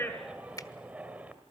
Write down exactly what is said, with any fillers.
(no speech)